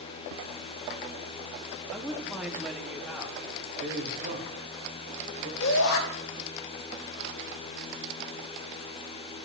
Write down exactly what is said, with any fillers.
I wouldn't mind letting you out. There you go.